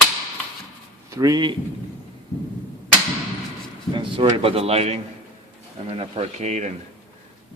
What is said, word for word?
three. And sorry about the lighting. I'm in a parkade and